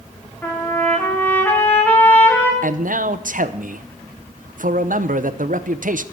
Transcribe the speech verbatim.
And now tell me, for remember that the reputation...